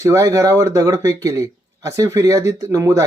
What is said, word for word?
शिवाय घरावर दगडफेक केली असे फिर्यादीत नमूद आहे.